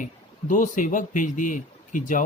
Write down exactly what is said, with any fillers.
दो सेवक भेज दिए कि जाओ